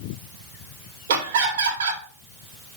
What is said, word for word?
(no speech)